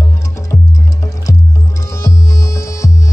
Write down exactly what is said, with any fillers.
(no speech)